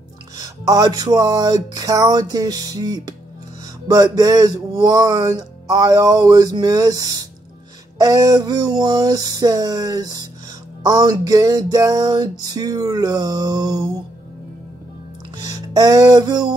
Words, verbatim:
I tried counting sheep, but there's one I always miss. Everyone says I'm getting down too low. Everyone